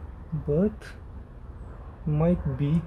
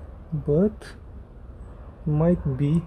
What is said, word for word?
but might be